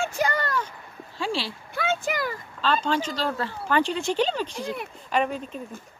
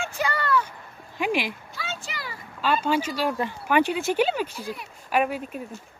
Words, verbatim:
Panço. Hani? Panço. Aa Panço da orada. Panço'yu da çekelim mi küçücük? Evet. Arabaya dikkat edin.